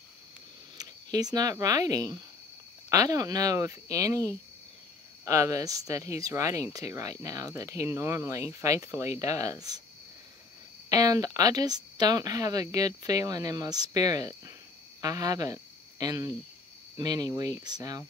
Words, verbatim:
he's not writing. I don't know if any of us that he's writing to right now that he normally faithfully does. And I just don't have a good feeling in my spirit. I haven't in many weeks now.